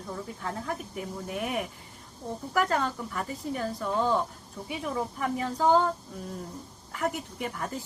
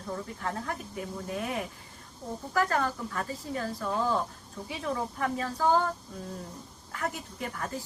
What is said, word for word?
졸업이 가능하기 때문에 어, 국가장학금 받으시면서 조기 졸업하면서 음, 학위 두 개 받으시